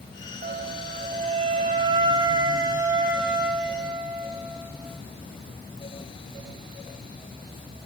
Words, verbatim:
(no speech)